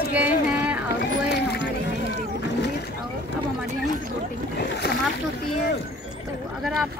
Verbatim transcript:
गए हैं और वो है हमारे नैनी देवी मंदिर और अब हमारे यहीं की बोटिंग समाप्त होती है। तो अगर आप